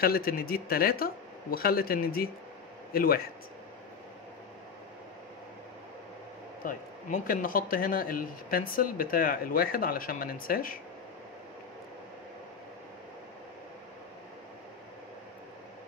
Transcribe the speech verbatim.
خلت ان دي التلاتة وخلت ان دي الواحد. طيب ممكن نحط هنا البنسل بتاع الواحد علشان ما ننساش.